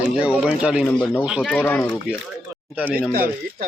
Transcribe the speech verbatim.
ઓગણચાલીસ નંબર નવસો ચોરાણું રૂપિયા. ઓગણચાલીસ નંબર